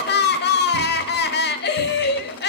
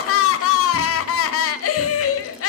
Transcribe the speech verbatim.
(no speech)